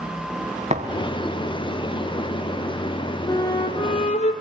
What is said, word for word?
(no speech)